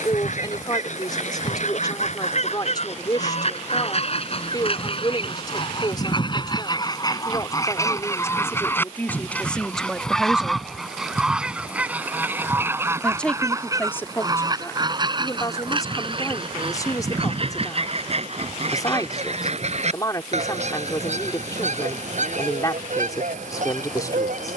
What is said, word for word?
or for any private reasons into which I have neither the right nor the wish to inquire, feel unwilling to take the course I have pointed out, do not by any means consider it a duty to accede to my proposal. I have taken little place at Brompton, you and Basil must come and dine with me as soon as the carpets are down. Besides this, the monarchy sometimes was in need of children, and in that case it stemmed the streets.